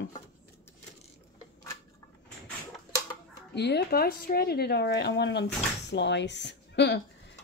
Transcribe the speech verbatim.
Yep, I shredded it alright. I want it on slice.